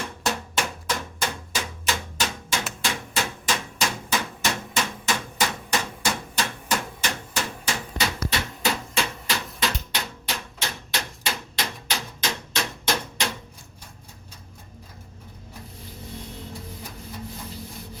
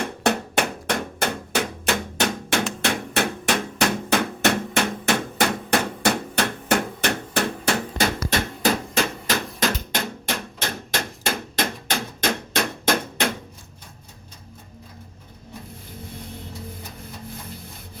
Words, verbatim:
(no speech)